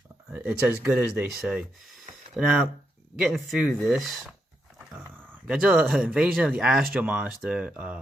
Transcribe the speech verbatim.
It's as good as they say. So now, getting through this, uh, Godzilla Invasion of the Astro Monster. Uh,